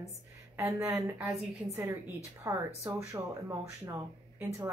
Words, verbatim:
And then as you consider each part, social, emotional, intellectual,